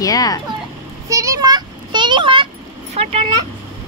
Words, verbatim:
Yeah. Sini Ma, sini Ma, fotonya.